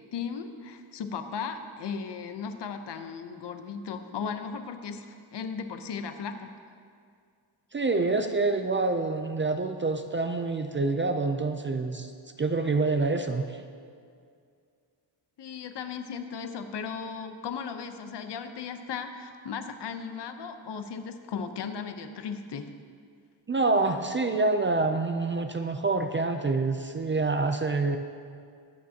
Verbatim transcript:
Tim, su papá, eh, no estaba tan gordito, o a lo mejor porque es, él de por sí era flaco. Sí, es que él igual de adulto está muy delgado, entonces yo creo que igual era eso. Sí, yo también siento eso, pero ¿cómo lo ves? O sea, ¿ya ahorita ya está más animado o sientes como que anda medio triste? No, sí, ya anda mucho mejor que antes. Sí, hace